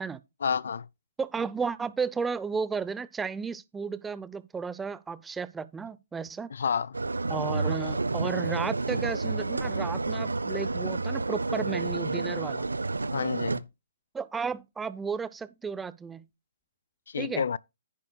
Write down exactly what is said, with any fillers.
है ना। हाँ हाँ तो आप वहां पे थोड़ा वो कर देना, चाइनीज फूड का मतलब थोड़ा सा आप शेफ रखना वैसा। हाँ और और रात का क्या सीन रखना, रात में आप लाइक वो होता है ना प्रॉपर मेन्यू डिनर वाला, हाँ जी तो आप आप वो रख सकते हो रात में। ठीक ठीक है है भाई।